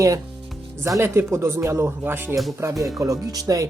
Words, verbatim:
Zalety płodozmianu właśnie w uprawie ekologicznej.